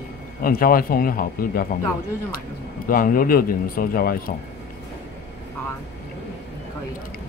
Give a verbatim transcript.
那你叫外送就好，不是比较方便？对啊，我就是买个。对啊，你就六点的时候叫外送。好啊，可以。